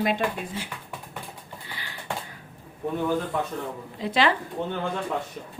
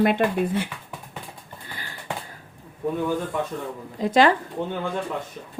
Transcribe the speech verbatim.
Matter design পনেরো হাজার পাঁচশো টাকা পড়বে। এটা পনেরো হাজার পাঁচশো।